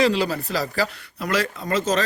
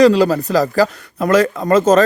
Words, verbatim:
എന്നുള്ള മനസ്സിലാക്കുക. നമ്മൾ നമ്മൾ കുറേ